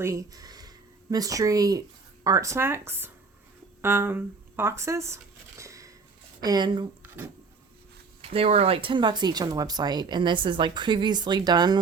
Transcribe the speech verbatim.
mystery art snacks um, boxes, and they were like ten bucks each on the website, and this is like previously done